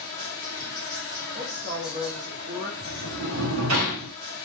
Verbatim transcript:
Oops, Sullivan, of course.